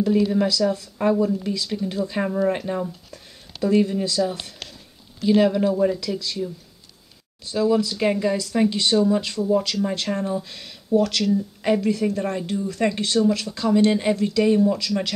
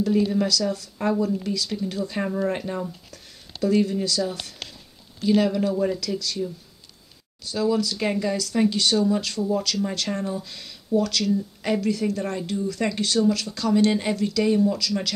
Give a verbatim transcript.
believe in myself, I wouldn't be speaking to a camera right now. Believe in yourself. You never know where it takes you. So once again, guys, thank you so much for watching my channel, watching everything that I do. Thank you so much for coming in every day and watching my channel.